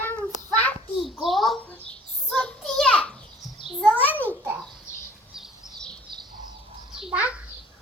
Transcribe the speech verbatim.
Там фатіго сотє. Зелений те. Так?